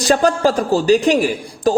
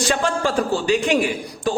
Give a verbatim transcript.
शपथ पत्र को देखेंगे तो